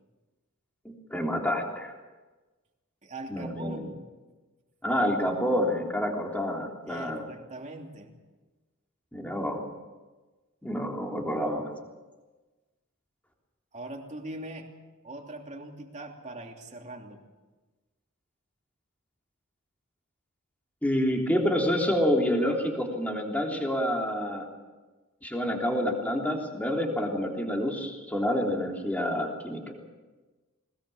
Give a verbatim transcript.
Me mataste. Al No, no, no. Capone. Ah, Al Capone, cara cortada, claro. Exactamente. Mirá vos. No, no me acordaba. Ahora tú dime otra preguntita para ir cerrando. ¿Y qué proceso biológico fundamental lleva, llevan a cabo las plantas verdes para convertir la luz solar en energía química?